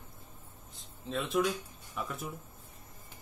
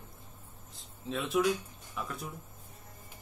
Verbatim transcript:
ఎలా చూడు, అక్కడ చూడు.